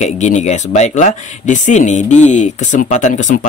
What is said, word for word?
kayak gini guys. Baiklah, di sini di kesempatan-kesempatan